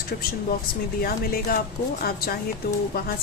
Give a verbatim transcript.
description box में दिया मिलेगा आपको, आप चाहे तो वहाँ